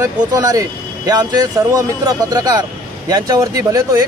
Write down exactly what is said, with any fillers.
पोहोचवणारे हे आमचे सर्व मित्र पत्रकार यांच्यावरती भले तो एक